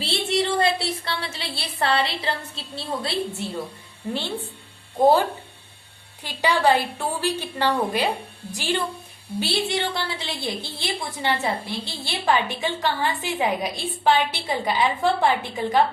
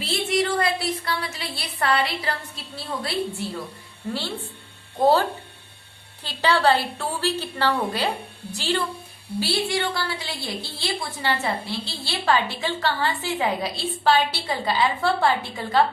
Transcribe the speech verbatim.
b zero है तो इसका मतलब ये सारी टर्म्स कितनी हो गई, zero. Means cot theta by two भी कितना हो गया, जीरो। b जीरो का मतलब ये कि ये पूछना चाहते हैं कि ये पार्टिकल कहाँ से जाएगा, इस पार्टिकल का, अल्फा पार्टिकल का